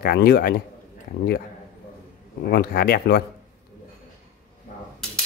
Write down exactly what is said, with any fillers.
Cán nhựa nhé, cán nhựa còn khá đẹp luôn.